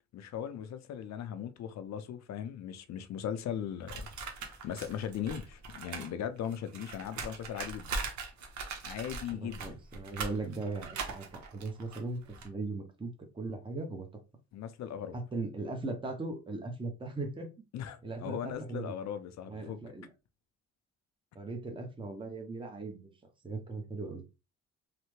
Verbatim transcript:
مش هو المسلسل اللي انا هموت واخلصه، فاهم؟ مش مش مسلسل ما س- ما شدنيش. يعني بجد هو ما شدنيش، انا قعدت اتفرج على مسلسل عادي جدا، عادي جدا. بس أنا عايز أقول لك ده أحداث مثلا كسيناريو مكتوب ككل حاجة هو تحفة. نسل الاغراب. حتى القفلة بتاعته القفلة بتاعته القفلة هو بتاعته نسل حلوة جدا. الاغراب يا صاحبي، يعني القفلة فكك. طريقة القفلة والله يا ابني لا عيب، الشخصيات كانت حلوة أوي.